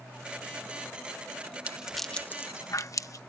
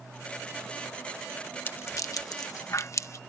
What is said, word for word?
(no speech)